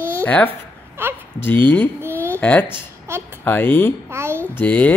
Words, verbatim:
F G H I J